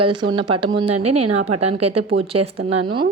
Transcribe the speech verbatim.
కలిసి ఉన్న పటం ఉందండి. నేను ఆ పటానికి అయితే పూజ చేస్తున్నాను.